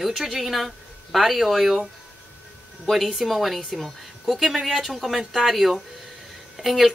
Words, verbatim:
Neutrogena Body Oil, buenísimo, buenísimo. Cookie me había hecho un comentario en el